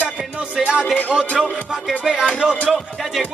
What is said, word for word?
que no sea de otro, pa' que vea el otro, ya llegó.